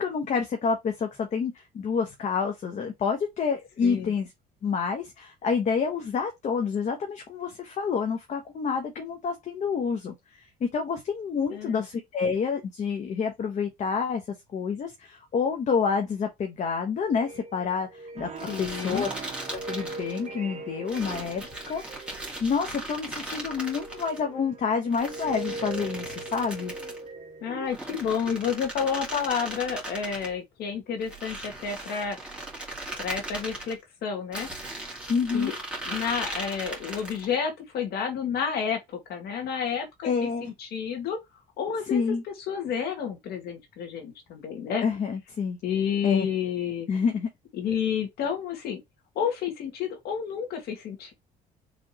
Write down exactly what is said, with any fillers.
porque eu não quero ser aquela pessoa que só tem duas calças. Pode ter Sim. itens, mas a ideia é usar todos, exatamente como você falou, não ficar com nada que não está tendo uso. Então, eu gostei muito da É. sua ideia de reaproveitar essas coisas ou doar desapegada, né? Separar da pessoa, Sim. aquele bem que me deu na época. Nossa, eu tô me sentindo muito mais à vontade, mais leve de fazer isso, sabe? Ai, que bom. E você falou uma palavra é, que é interessante até para para essa reflexão, né? Uhum. Que na, é, o objeto foi dado na época, né? Na época fez É, sentido, ou às vezes as sim. pessoas eram um presente pra gente também, né? Aham, sim. É. E, e então, assim, ou fez sentido ou nunca fez sentido.